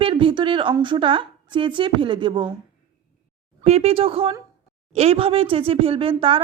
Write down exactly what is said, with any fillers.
পেঁপের ভেতরের অংশটা চেঁচে ফেলে দেব। পেঁপে যখন এইভাবে চেঁচে ফেলবেন তার